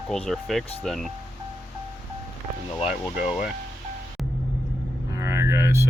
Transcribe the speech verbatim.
Buckles are fixed, then, then the light will go away. Alright guys, so